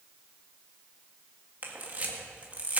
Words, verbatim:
(no speech)